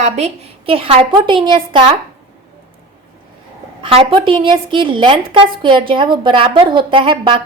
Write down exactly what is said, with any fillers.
मुताबिक कि हाइपोटेनियस का हाइपोटेनियस की लेंथ का स्क्वायर जो है वो बराबर होता है बाकी